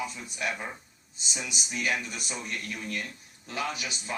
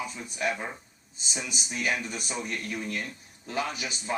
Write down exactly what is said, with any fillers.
conflicts ever since the end of the Soviet Union, largest